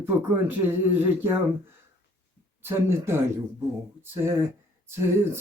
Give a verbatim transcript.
покончити з життям, це не та любов, це, це,